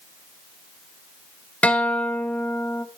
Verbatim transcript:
(no speech)